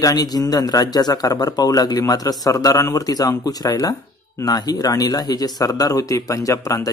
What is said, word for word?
राणी जिंदन राज्याचा कारभार पाहू लागली, मात्र सरदारांवर तिचा अंकुश राहिला नाही. राणीला हे जे सरदार होते पंजाब प्रांताचे